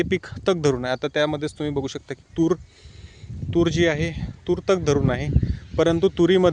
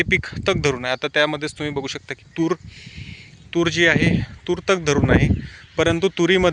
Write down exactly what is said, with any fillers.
पीक तग धरून आहे. आता त्यामध्येच तुम्ही बघू शकता की तूर तूर जी आहे तूर तग धरून आहे, परंतु तुरीमध्ये